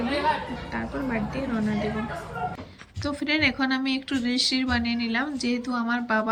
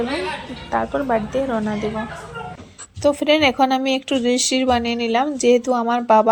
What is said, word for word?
তারপর বাড়িতে রওনা দেব। তো ফ্রেন্ড, এখন আমি একটু রিলস বানিয়ে নিলাম, যেহেতু আমার বাবা